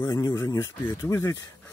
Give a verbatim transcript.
Они уже не успеют вызреть.